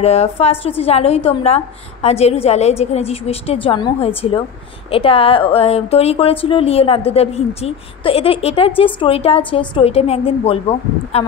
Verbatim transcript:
First হচ্ছে জানোই তোমরা জেরুজালে যেখানে যিশু খ্রিস্টের জন্ম হয়েছিল, এটা তৈরি করেছিল লিওনার্দো দা ভিঞ্চি। তো এদের এটার যে স্টোরিটা আছে, স্টোরিটা আমি একদিন বলবো।